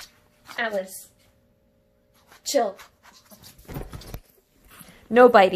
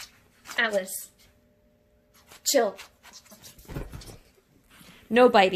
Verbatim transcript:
Alice, chill. No biting.